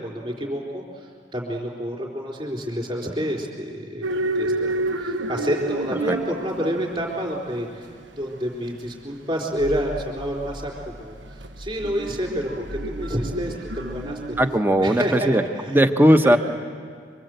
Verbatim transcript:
Cuando me equivoco, también lo puedo reconocer y decirle: "¿Sabes qué? Este este, acepto a lo mejor por Perfecto. una breve etapa donde donde mis disculpas eran sonaban más a como: 'Sí, lo hice, pero porque tú me hiciste esto, te lo ganaste'". Ah, como una especie de de excusa.